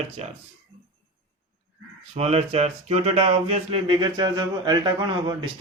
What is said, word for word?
charge smaller charge Quetta obviously बिगर charge हम एलटा कौन हम